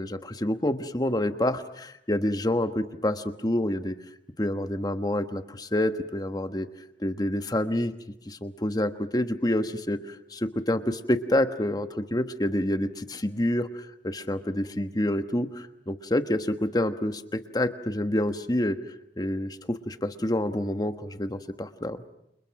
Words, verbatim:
J'apprécie beaucoup. En plus, souvent dans les parcs, il y a des gens un peu qui passent autour. Il y a des il peut y avoir des mamans avec la poussette, il peut y avoir des des des des familles qui qui sont posées à côté. Du coup, il y a aussi ce ce côté un peu «spectacle», heu, entre guillemets, parce qu'il y a des il y a des petites figures, heu, je fais un peu des figures et tout. Donc c'est vrai qu'il y a ce côté un peu spectacle que j'aime bien aussi et et je trouve que je passe toujours un bon moment quand je vais dans ces parcs-là, ouais.